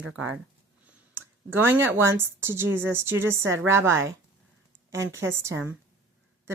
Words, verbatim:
regard. Going at once to Jesus, Judas said, "Rabbi," and kissed him.